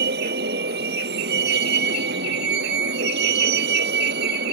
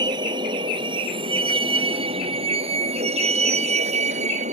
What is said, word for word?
(no speech)